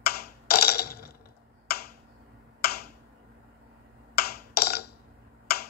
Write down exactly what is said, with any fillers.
(no speech)